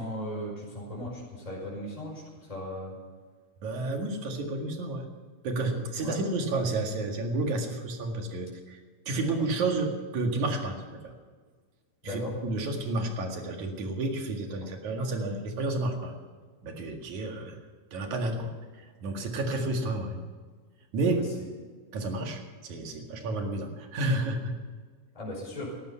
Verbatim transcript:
sens, euh, tu te sens comment? Tu trouves ça épanouissant? Tu trouves ça... Bah oui, c'est assez épanouissant, ouais. Mais que- C'est assez frustrant, c'est assez- c'est un boulot qui est assez frustrant parce que tu fais beaucoup de choses que, qui ne marchent pas. Tu fais D'accord. beaucoup de choses qui ne marchent pas. C'est-à-dire que tu as une théorie, tu fais ton expérience, elle- l'expérience ne marche pas. Bah, tu tu es euh, dans la panade, quoi. Donc c'est très très frustrant, ouais. Mais C'est- quand ça marche, c'est c'est vachement valorisant. Ah bah c'est sûr.